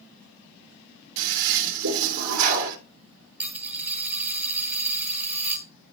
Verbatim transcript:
(no speech)